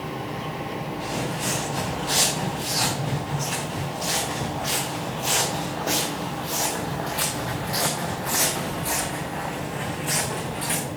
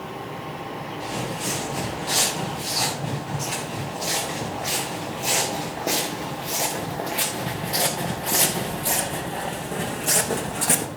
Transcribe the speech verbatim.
(no speech)